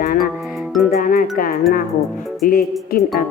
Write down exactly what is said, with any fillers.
दाना दाना का ना हो, लेकिन